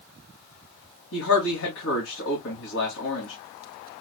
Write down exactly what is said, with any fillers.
He hardly had courage to open his last orange.